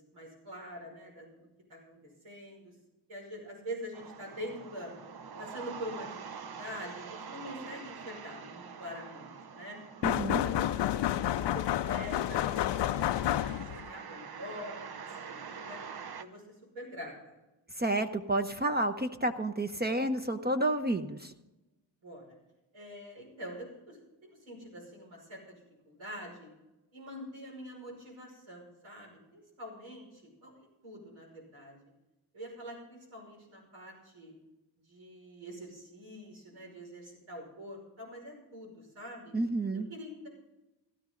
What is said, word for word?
mais clara, né, da do que está acontecendo, que às ve às vezes a gente está dentro da passando por uma dificuldade, a gente não consegue enxergar muito claramente, né. Eu vou ser super grata. Certo, pode falar. O que está acontecendo? Sou todo ouvidos. Olha, eh, então, eu eu tenho sentido, assim, uma certa dificuldade em manter a minha motivação, sabe? Principalmente, bom, em tudo, na verdade. Eu ia falar que principalmente na parte de exercício, né, de exercitar o corpo e tal, mas é tudo, sabe? Eu Uhum. queria